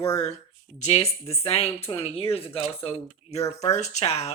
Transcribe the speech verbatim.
were just the same twenty years ago. So your first child